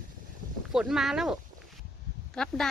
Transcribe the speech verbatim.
ฝนมาแล้วรับได้